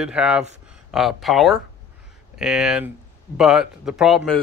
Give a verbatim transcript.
did have uh, power, and but the problem is